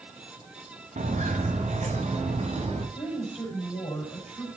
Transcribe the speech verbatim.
Studying certain lore, a troop